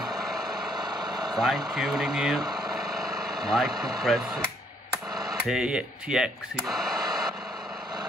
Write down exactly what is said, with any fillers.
Fine tuning here, mic compressor, T X here.